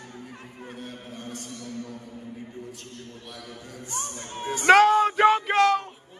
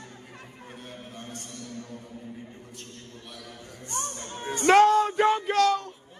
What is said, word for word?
No, don't go!